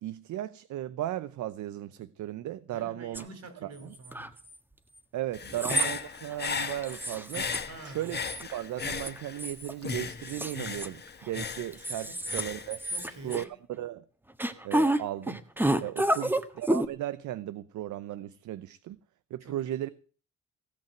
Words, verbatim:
İhtiyaç e, bayağı bir fazla yazılım sektöründe. Daralma Ben olması. yanlış hatırlıyorum o zaman. Evet, daralma olmasına rağmen bayağı bir fazla. Ha. Şöyle bir şey var. Zaten ben kendimi yeterince geliştirdiğine inanıyorum. Gerekli sertifikaları ve Çok iyi. programları e, aldım. E, okul devam ederken de bu programların üstüne düştüm. Ve Çok iyi. projeleri